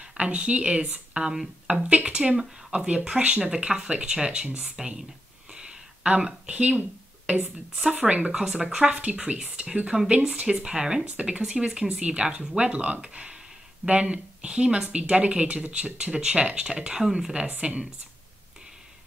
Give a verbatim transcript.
and he is um, a victim of the oppression of the Catholic Church in Spain. Um, he is suffering because of a crafty priest who convinced his parents that because he was conceived out of wedlock, then he must be dedicated to the church to atone for their sins.